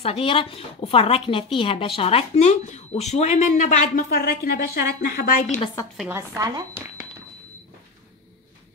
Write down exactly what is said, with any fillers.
صغيرة وفركنا فيها بشرتنا. وشو عملنا بعد ما فركنا بشرتنا حبايبي؟ بس اطفي الغسالة.